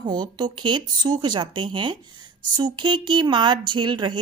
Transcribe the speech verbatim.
हो तो खेत सूख जाते हैं। सूखे की मार झेल रहे